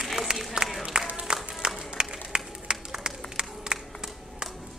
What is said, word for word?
as you come in.